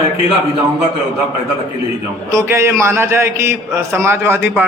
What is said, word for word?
अकेला भी जाऊंगा तो अयोध्या पैदल अकेले ही जाऊंगा। तो क्या ये माना जाए कि समाजवादी पार्टी